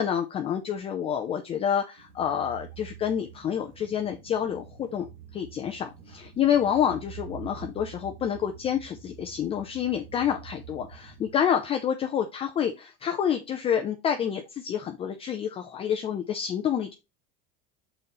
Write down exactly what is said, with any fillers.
呢，可能就是我我觉得，呃，就是跟你朋友之间的交流互动可以减少，因为往往就是我们很多时候不能够坚持自己的行动，是因为干扰太多。你干扰太多之后，它会它会就是嗯带给你自己很多的质疑和怀疑的时候，你的行动力